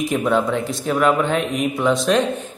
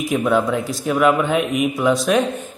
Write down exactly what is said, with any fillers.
के बराबर है, किसके बराबर है, ई प्लस